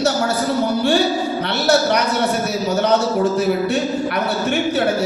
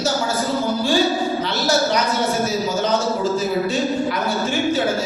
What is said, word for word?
இந்த மனுஷனும் முன்பு நல்ல திராட்சை ரசத்தை முதலாவது கொடுத்து விட்டு அவங்க திருப்தி அடைந்து